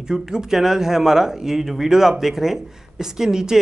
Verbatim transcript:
YouTube channel है हमारा, ये जो वीडियो आप देख रहे हैं इसके नीचे